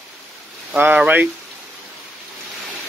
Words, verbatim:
All right.